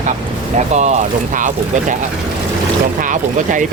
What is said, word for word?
ครับแล้วก็รองเท้าผมก็จะรองเท้าผมก็ใช้